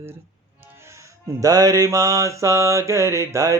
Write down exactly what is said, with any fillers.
धर्मा सागर धर